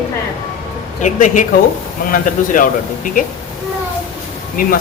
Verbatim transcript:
एकदा हे खाऊ, मग नंतर दुसरी ऑर्डर देऊ, ठीक आहे? मी